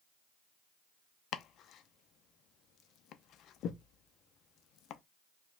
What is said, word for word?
(no speech)